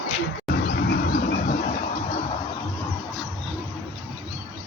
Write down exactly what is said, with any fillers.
(no speech)